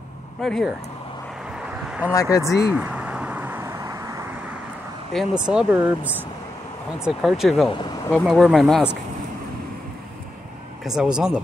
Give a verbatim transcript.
right here on like a Z. In the suburbs, I went to Cartierville. Why am I wearing my mask? Because I was on the